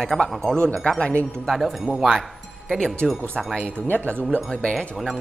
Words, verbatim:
Các bạn còn có luôn cả cáp Lightning, chúng ta đỡ phải mua ngoài. Cái điểm trừ của sạc này thứ nhất là dung lượng hơi bé, chỉ có năm